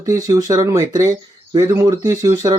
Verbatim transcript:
Shivsharan Mhetre, वेदमूर्ती Shivsharan